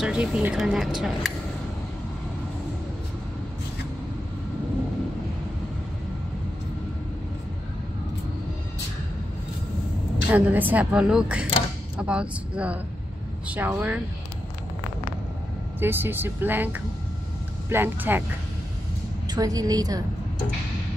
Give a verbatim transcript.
thirty pin connector. And let's have a look about the shower. This is a blank blank tank, twenty liter.